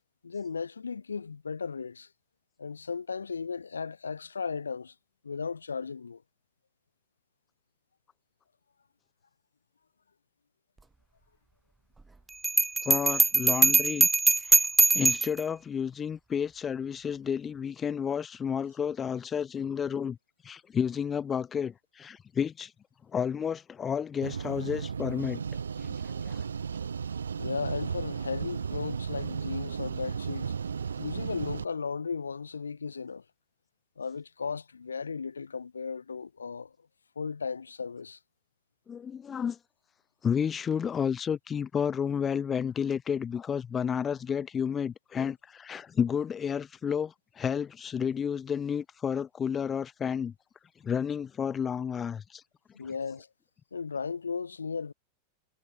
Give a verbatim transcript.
They naturally give better rates and sometimes even add extra items without charging more. For laundry, instead of using paid services daily, we can wash small clothes outside in the room using a bucket, which almost all guest houses permit. Yeah, and for heavy clothes like jeans or bed sheets, using a local laundry once a week is enough, uh, which cost very little compared to uh, full-time service. We should also keep our room well ventilated because Banaras get humid and good airflow helps reduce the need for a cooler or fan running for long hours. Yes, and drying clothes near